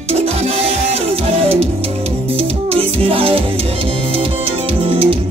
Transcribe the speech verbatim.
(no speech)